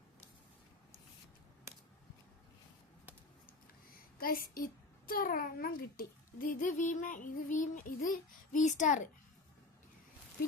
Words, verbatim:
Guys ഇത്ര എണ്ണം കിട്ടി. ഇത് ഇത് വി ഇത് വി ഇത് വി സ്റ്റാർ.